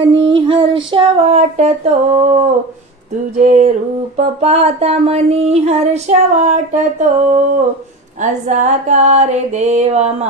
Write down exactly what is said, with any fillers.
मनी हर्ष वाटतो, तुझे रूप पाहता मनी हर्ष वाटतो. असा का रे देवा